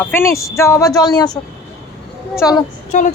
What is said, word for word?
Finish, যাও আবার জল নিয়ে আসো। চলো চলো।